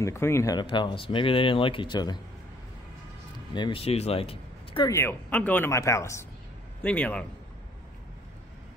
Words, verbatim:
The queen had a palace. Maybe they didn't like each other. Maybe she was like, screw you, I'm going to my palace. Leave me alone.